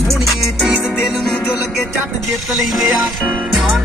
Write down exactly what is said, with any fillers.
ਹੁਣੀ ਇਹ ਚੀਜ਼ ਦਿਲ ਨੂੰ ਜੋ ਲੱਗੇ ਝੱਟ ਜਿੱਤ ਲੈਂਦੇ ਆ।